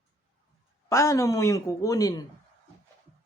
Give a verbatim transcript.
Paano mo yung kukunin?